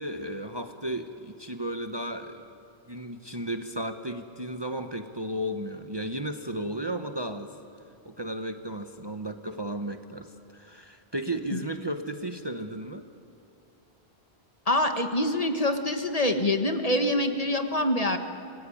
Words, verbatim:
E, hafta içi böyle daha gün içinde bir saatte gittiğin zaman pek dolu olmuyor. Yani yine sıra oluyor ama daha az. O kadar beklemezsin. on dakika falan beklersin. Peki İzmir köftesi hiç denedin mi? Aa, e, İzmir köftesi de yedim. Ev yemekleri yapan bir yer